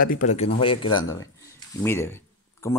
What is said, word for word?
lápiz para que nos vaya quedando, ¿ve? Y mire, ¿ve?